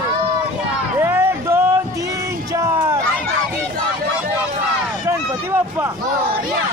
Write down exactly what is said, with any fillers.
एक दोन तीन चार गणपती बाप्पा.